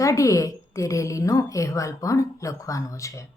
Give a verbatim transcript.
કાઢીએ તે રેલીનો અહેવાલ પણ લખવાનો છે.